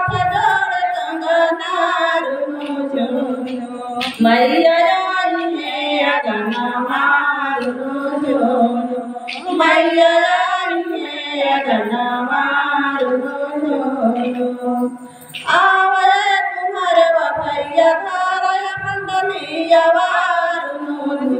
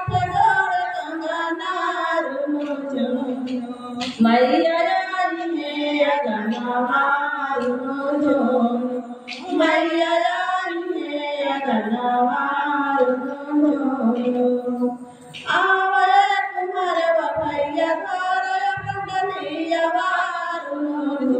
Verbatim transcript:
मैया रानी ने गाना मारू जोनो मैया रानी ने गाना मारू जोनो आवरे तुम्हारे भैया थारा पंडलिया वारू